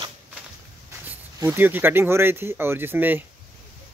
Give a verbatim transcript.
पुतियों की कटिंग हो रही थी और जिसमें